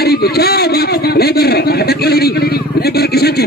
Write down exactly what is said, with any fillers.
Mencoba lebar, ada kali ini lebar ke saja.